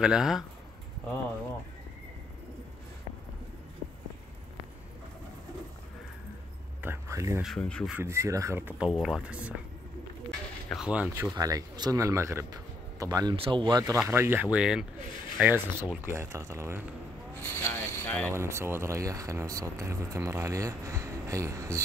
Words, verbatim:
غلاها؟ اه اه طيب خلينا شوي نشوف شو بده يصير اخر التطورات هسه. يا اخوان شوف علي، وصلنا المغرب. طبعا المسود راح ريح وين؟ هي هسه بصور لكم اياها. ترى ترى وين؟ تعال تعال وين المسود ريح. خلينا نوضح لكم الكاميرا عليه. هي